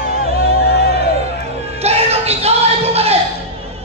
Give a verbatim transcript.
Kaya nung ikaw ay bumalik,